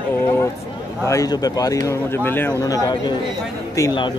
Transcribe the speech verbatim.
और भाई जो व्यापारी इन्होंने मुझे मिले हैं, उन्होंने कहा कि तीन लाख